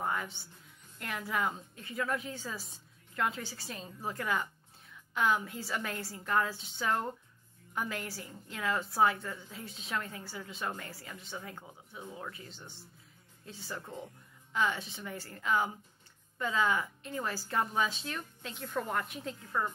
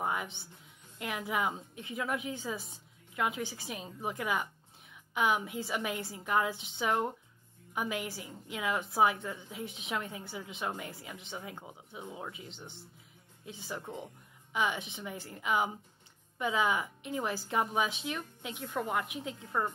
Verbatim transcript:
lives. And um, if you don't know Jesus, John three sixteen, look it up. Um, he's amazing. God is just so amazing. You know, it's like the, he used to show me things that are just so amazing. I'm just so thankful to the Lord Jesus. He's just so cool. Uh, it's just amazing. Um, but uh, anyways, God bless you. Thank you for watching. Thank you for